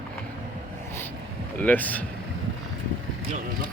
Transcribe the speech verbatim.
Лес.